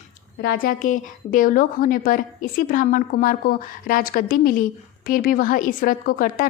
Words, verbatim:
राजा के देवलोक होने पर इसी ब्राह्मण कुमार को राजगद्दी मिली, फिर भी वह इस व्रत को करता